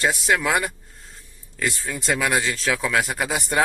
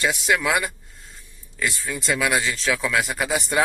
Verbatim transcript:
essa semana. Esse fim de semana a gente já começa a cadastrar.